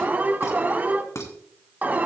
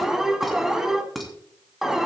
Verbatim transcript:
(no speech)